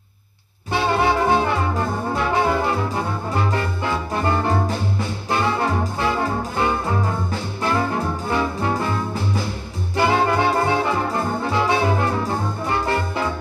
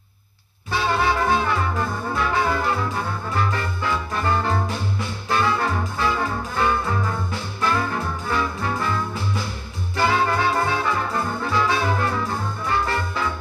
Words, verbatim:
(no speech)